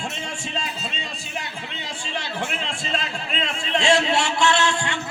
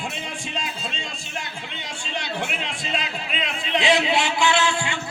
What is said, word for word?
ঘরে আসিলা ঘরে আসিলা ঘরে আসিলা ঘরে আসিলা ঘরে আসিলা এ মকর